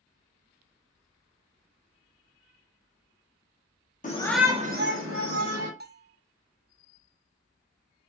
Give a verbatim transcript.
(no speech)